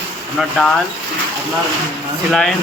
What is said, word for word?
আপনার ডাল, আপনার স্যালাইন,